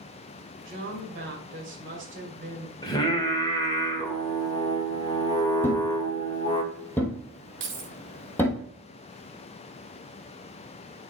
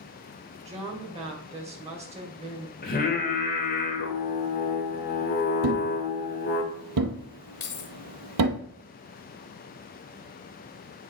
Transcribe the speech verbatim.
John the Baptist must have been...